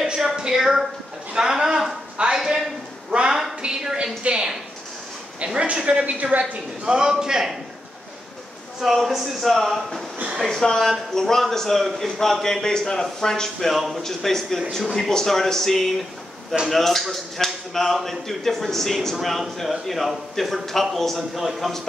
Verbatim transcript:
Up here, Donna, Ivan, Ron, Peter, and Dan. And Rich is going to be directing this. Okay. So this is uh, based on, La Ronde is an improv game based on a French film, which is basically two people start a scene, then another person tags them out, and they do different scenes around, uh, you know, different couples until it comes back.